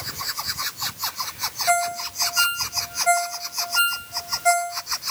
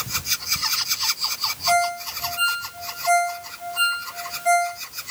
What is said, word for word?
(no speech)